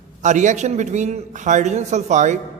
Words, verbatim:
A reaction between hydrogen sulfide